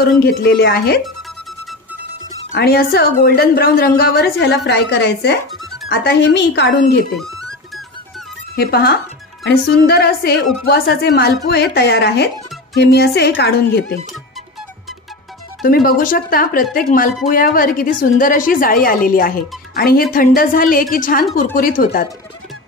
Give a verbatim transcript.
करून घेतलेले आहेत आणि असं गोल्डन ब्राऊन रंगावरच ह्याला फ्राय करायचंय। आता हे मी काढून घेते। हे पहा आणि सुंदर असे उपवासाचे मालपुहे तयार आहेत। हे मी असे काढून घेते। तुम्ही बघू शकता प्रत्येक मालपुह्यावर किती सुंदर अशी जाळी आलेली आहे आणि हे थंड झाले की छान कुरकुरीत होतात।